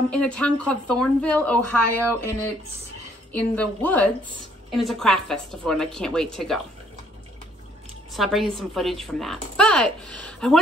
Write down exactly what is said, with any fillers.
in a town called Thornville, Ohio, and it's in the woods, and it's a craft festival, and I can't wait to go. So I'll bring you some footage from that. But I want